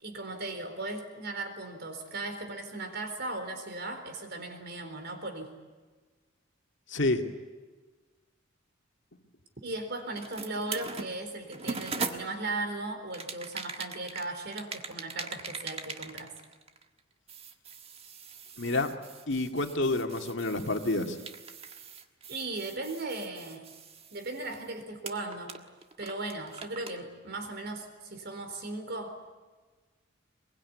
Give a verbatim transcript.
Y como te digo, podés ganar puntos cada vez que pones una casa o una ciudad, eso también es medio Monopoly. Sí. Y después con estos logros, que es el que tiene el camino más largo o el que usa más cantidad de caballeros, que es como una carta especial que compras. Mirá, ¿y cuánto duran más o menos las partidas? Y depende, depende de la gente que esté jugando. Pero bueno, yo creo que más o menos si somos cinco,